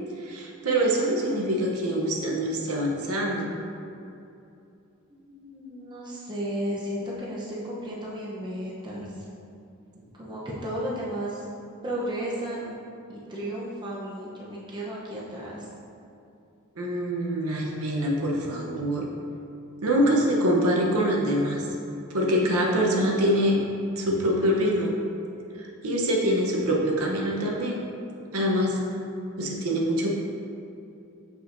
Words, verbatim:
Pero eso no significa que usted esté avanzando. Mm, No sé, siento que no estoy cumpliendo mis metas. Como que todos los demás progresan y triunfan y yo me quedo aquí atrás. Mm, ay, Mela, por favor, nunca se compare con los demás, porque cada persona tiene su propio ritmo y usted tiene su propio camino también. Además, usted tiene mucho